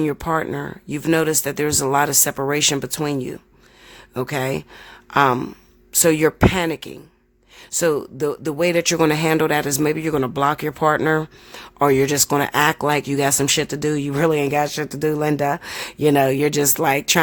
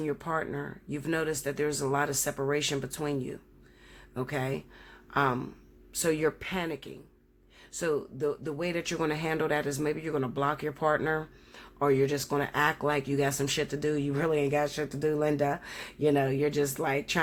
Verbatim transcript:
your partner, you've noticed that there's a lot of separation between you. Okay. Um, so you're panicking. So the, the way that you're going to handle that is maybe you're going to block your partner, or you're just going to act like you got some shit to do. You really ain't got shit to do, Linda. You know, you're just like trying